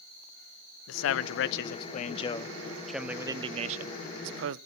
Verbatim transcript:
The savage wretches, exclaimed Joe, trembling with indignation. Suppose